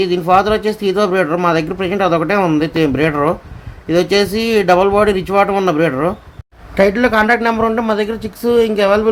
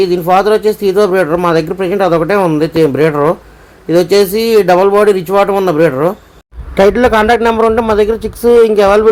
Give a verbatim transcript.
దీని ఫాదర్ వచ్చేసి తీతో బ్రీడర్. మా దగ్గర ప్రెజెంట్ అదొకటే ఉంది బ్రీడరు. ఇది వచ్చేసి డబుల్ బాడీ రిచ్ వాటర్ ఉన్న బ్రీడరు. టైటిల్లో కాంటాక్ట్ నెంబర్ ఉంటే మా దగ్గర చిక్స్ ఇంకా అవైలబుల్